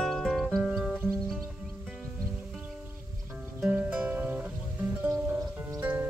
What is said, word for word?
(no speech)